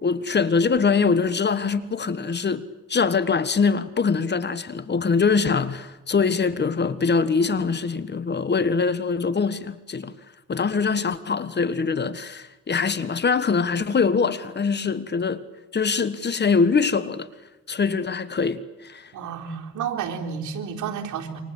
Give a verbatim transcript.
我选择这个专业，我就是知道它是不可能是至少在短期内嘛，不可能是赚大钱的。我可能就是想做一些比如说比较理想的事情，比如说为人类的社会做贡献这种。我当时就这样想好的，所以我就觉得也还行吧。虽然可能还是会有落差，但是是觉得就是之前有预设过的，所以觉得还可以。啊，那我感觉你心理状态调整的